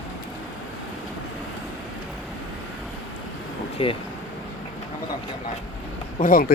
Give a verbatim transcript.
โอเคไม่ต้องเตรียมอะไรไม่ต้อง